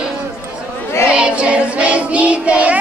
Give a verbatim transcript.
Вечер звездите